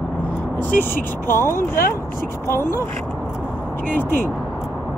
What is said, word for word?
I see six pounds, eh? Six pounder. What do you guys think?